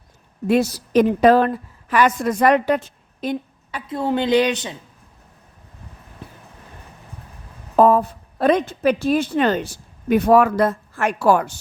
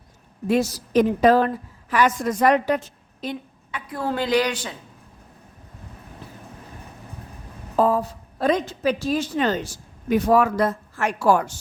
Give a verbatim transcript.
This in turn has resulted in accumulation of writ petitioners before the high courts.